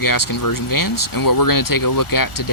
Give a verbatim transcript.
gas conversion vans, and what we're going to take a look at today